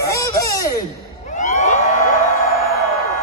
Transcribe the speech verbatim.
Amen.